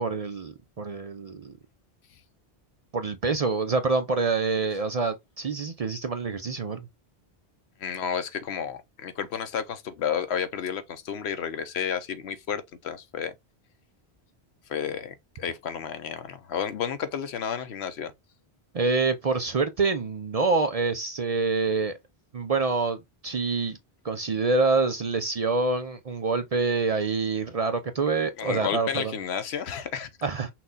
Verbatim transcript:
por el, por el, por el peso, o sea, perdón, por, eh, o sea, sí, sí, sí, que hiciste mal el ejercicio, güey. No, es que como mi cuerpo no estaba acostumbrado, había perdido la costumbre y regresé así muy fuerte, entonces fue, fue ahí fue cuando me dañé, mano. ¿Vos, vos nunca te has lesionado en el gimnasio? Eh, por suerte, no, este, bueno, si consideras lesión, un golpe ahí raro que tuve, o ¿Un sea, golpe raro, en el perdón. gimnasio?